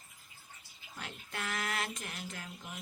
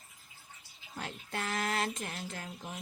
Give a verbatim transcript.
Like that, and I'm going